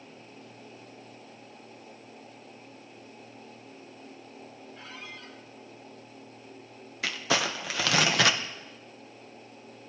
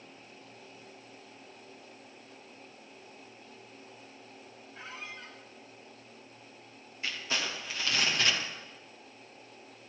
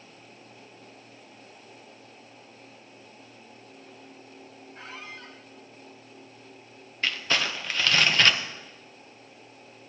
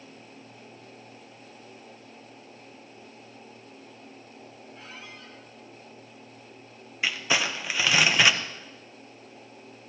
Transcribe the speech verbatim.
(no speech)